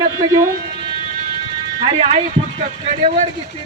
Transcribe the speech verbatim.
घेऊन. अरे आई फक्त कडेवर घेतली